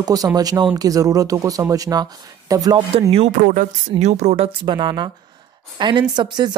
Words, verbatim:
को समझना, उनकी ज़रूरतों को समझना, develop the new products new products banana, and in सबसे